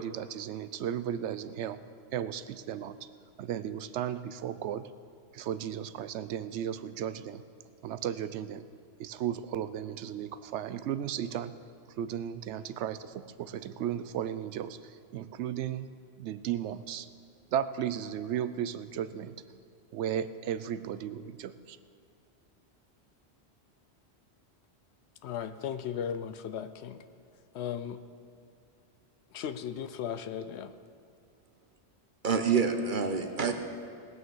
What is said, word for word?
that is in it. So everybody that is in hell, hell will spit them out. And then they will stand before God, before Jesus Christ, and then Jesus will judge them. And after judging them, he throws all of them into the lake of fire, including Satan, including the Antichrist, the false prophet, including the fallen angels, including the demons. That place is the real place of judgment where everybody will be judged. All right, thank you very much for that, King. Um, Trux, did you flash earlier? Uh, yeah, I, I